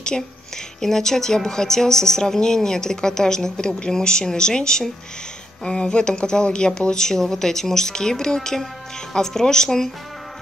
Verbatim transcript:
И начать я бы хотела со сравнения трикотажных брюк для мужчин и женщин. В этом каталоге я получила вот эти мужские брюки, а в прошлом